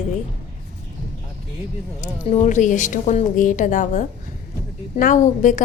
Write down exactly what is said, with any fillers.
ನೋಡ್ರಿ ಎಷ್ಟೊಂದು ಗೇಟ್ ಅದಾವ ನಾವು ಹೋಗ್ಬೇಕಾ